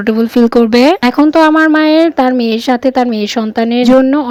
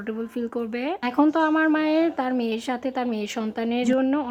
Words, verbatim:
Comfortable feel করবে। এখন তো আমার মায়ের তার মেয়ের সাথে তার মেয়ের সন্তানের জন্য